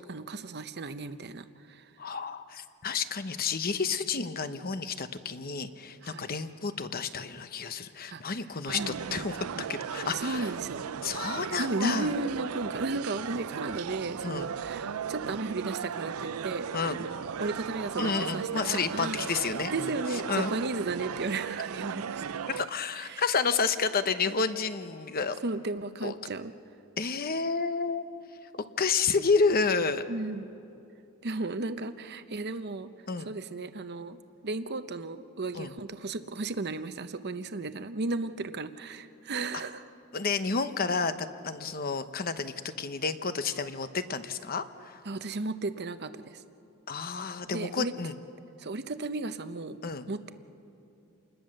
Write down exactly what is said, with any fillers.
あの傘さしてないねみたいな。はあ、確かに私イギリス人が日本に来た時になんかレインコートを出したような気がする。何この人って思ったけど、あ、そうなんですよ。そうなんだ。日本の文化なんか私カナダでその、うん、ちょっと雨降り出したからって言って、うん、折りたたみ傘の傘したら、まあそれ一般的ですよね。ですよね。ジャパニーズだねって言われる。傘の差し方で日本人がそうで分かっちゃう。えー、おかしすぎる。うん、でもなんかいやでも、うん、そうですね、あのレインコートの上着、うん、本当欲しく欲しくなりました。あそこに住んでたらみんな持ってるから。で日本からたあのそのカナダに行くときにレインコートちなみに持ってったんですか？あ、私持ってってなかったです。ああ、でもここに、うん、そう折りたたみ傘も持って、